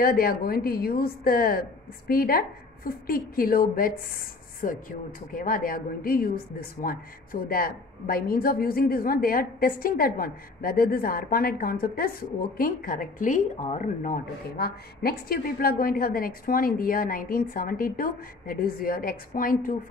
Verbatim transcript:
Here they are going to use the speed at fifty kilobits circuits. Okay, well, they are going to use this one. So that by means of using this one, they are testing that one, whether this ARPANET concept is working correctly or not. Okay, well, next you people are going to have the next one in the year nineteen seventy-two, that is your X point two